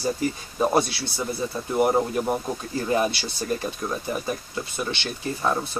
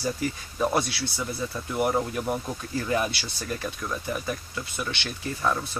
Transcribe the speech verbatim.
de az is visszavezethető arra, hogy a bankok irreális összegeket követeltek, többszörösét, két-háromszor